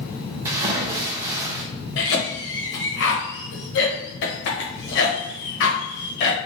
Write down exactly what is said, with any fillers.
(no speech)